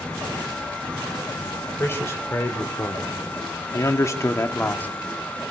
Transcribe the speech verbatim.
Precious prayed with God. He understood at last.